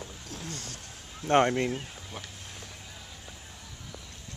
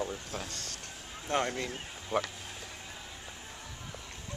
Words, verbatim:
No, I mean... What?